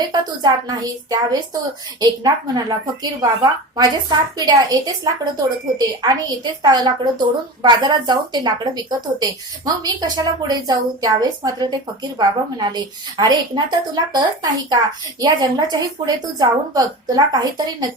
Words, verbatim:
का तू जात नाहीस? त्यावेळेस तो एकनाथ म्हणाला, फकीर बाबा, माझ्या सात पिढ्या येथेच लाकडं तोडत होते आणि येथेच लाकडं तोडून बाजारात जाऊन ते लाकडं विकत होते, मग मी कशाला पुढे जाऊ? त्यावेळेस मात्र ते फकीर बाबा म्हणाले, अरे एकनाथ, तुला कळत नाही का? या जंगलाच्याही पुढे तू जाऊन बघ, तुला काहीतरी